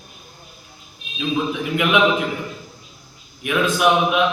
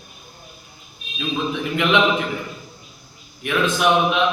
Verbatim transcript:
ನಿಮ್ಗೆ ಗೊತ್ತ ನಿಮಗೆಲ್ಲ ಗೊತ್ತಿದೆ ಎರಡು ಸಾವಿರದ